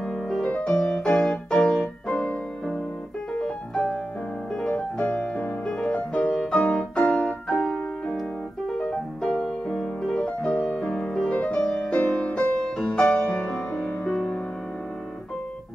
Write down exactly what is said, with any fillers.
(no speech)